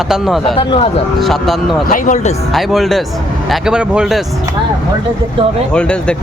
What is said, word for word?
সাতান্ন হাজার সাতান্ন হাজার সাতান্ন হাজার হাই ভোল্টেজ হাই ভোল্টেজ একেবারে ভোল্টেজ হ্যাঁ ভোল্টেজ দেখতে হবে ভোল্টেজ দেখতে